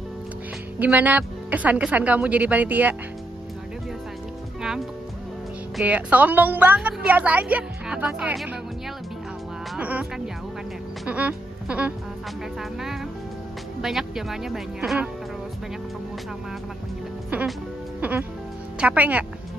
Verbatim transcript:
Gimana kesan-kesan kamu jadi panitia? Gak ada, biasa aja. Ngantuk. Kayak sombong banget, biasa aja. Ngantuk, apa soalnya kayak... bangunnya lebih awal, mm -mm. terus kan jauh kan dari rumah. Mm -mm. Mm -mm. Uh, sampai sana banyak jamaahnya banyak, mm -mm. terus banyak ketemu sama teman-teman juga. Mm -mm. Mm -mm. Capek nggak?